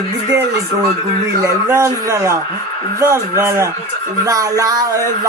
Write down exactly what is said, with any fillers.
Gidelim o kumuyla. Zazara. Zazara. Zala.